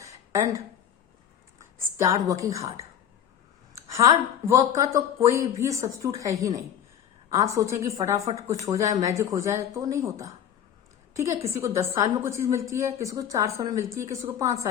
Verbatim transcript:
And start working hard. Hard work का तो कोई भी सब्स्टिट्यूट है ही नहीं। आप सोचें कि फटाफट कुछ हो जाए, मैजिक हो जाए, तो नहीं होता। ठीक है, किसी को दस साल में कोई चीज मिलती है, किसी को चार साल में मिलती है, किसी को पांच साल